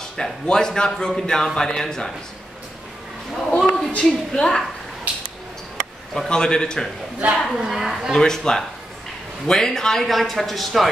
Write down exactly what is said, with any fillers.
that was not broken down by the enzymes? Oh, look, it changed black. What color did it turn? Black. Bluish black. When iodine touches starch,